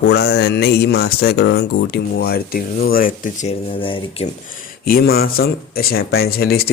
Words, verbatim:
കൂടാതെ തന്നെ ഈ മാസത്തേക്കുള്ള കൂട്ടി മൂവായിരത്തി ഇരുന്നൂറ് എത്തിച്ചേരുന്നതായിരിക്കും. ഈ മാസം പെൻഷൻ ലിസ്റ്റ്